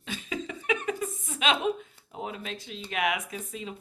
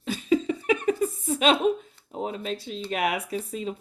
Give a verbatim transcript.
So I want to make sure you guys can see the